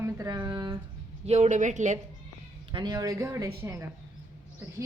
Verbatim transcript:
मित्र एवढे भेटलेत आणि एवढे घेवडे शेंगा तर ही